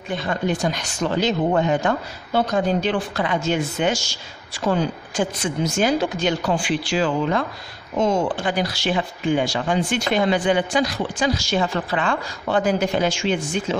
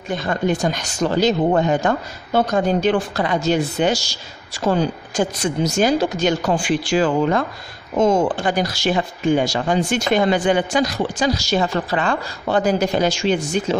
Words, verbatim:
اللي تنحصلوا عليه هو هذا. دونك غادي نديرو في قرعه ديال الزاج تكون تتسد مزيان دوك ديال الكونفيتور ولا، وغادي نخشيها في الثلاجه. غنزيد فيها مازال تنخشيها في القرعه، وغادي نضيف عليها شويه الزيت